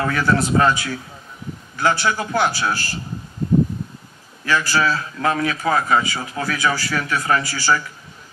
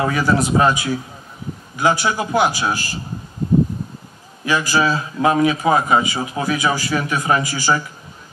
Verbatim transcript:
Jeden z braci: dlaczego płaczesz? Jakże mam nie płakać? Odpowiedział święty Franciszek: